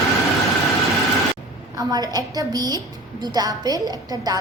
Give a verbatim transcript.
আমার একটা বিট, দুটা আপেল, একটা ডাল